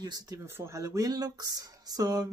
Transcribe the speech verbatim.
use it even for Halloween looks. So